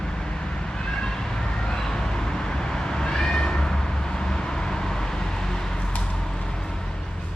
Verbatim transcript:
(no speech)